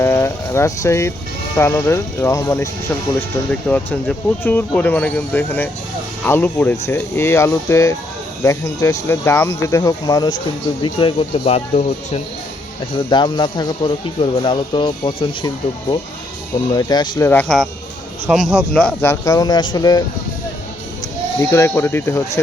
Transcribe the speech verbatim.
Rajshahi তানোরের Rahman special cold store দেখতে পাচ্ছেন যে প্রচুর পরিমাণে কিন্তু এখানে আলু পড়েছে। এই আলুতে দেখেন যে আসলে দাম যেটা হোক মানুষ কিন্তু বিক্রয় করতে বাধ্য হচ্ছেন। আসলে দাম না থাকা পরেও কী করবেন, আলু তো পচনশীল দ্রব্য পণ্য, এটা আসলে রাখা সম্ভব না, যার কারণে আসলে বিক্রয় করে দিতে হচ্ছে।